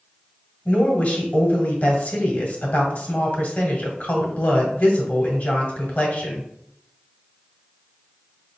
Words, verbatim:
Nor was she overly fastidious about the small percentage of colored blood visible in John's complexion.